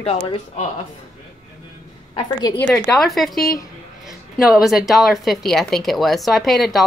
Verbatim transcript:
dollars off. I forget, either a dollar fifty. No, it was a dollar fifty, I think it was. So I paid a dollar.